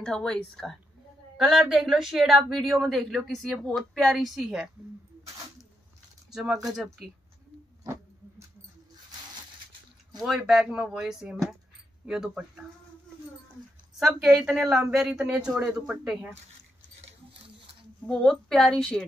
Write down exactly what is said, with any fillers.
था वो इसका। कलर देख लो, शेड आप वीडियो में देख लो किसी, ये बहुत प्यारी सी है, जमा गजब की। वो बैग में वो सेम है। ये दुपट्टा सबके इतने लंबे इतने चौड़े दुपट्टे हैं, बहुत प्यारी शेड।